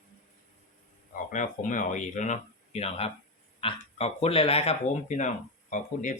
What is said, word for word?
ออกแล้วคงไม่ออกอีกแล้วเนาะพี่น้องครับอ่ะขอบคุณหลายๆครับผมพี่น้องขอบคุณเอฟ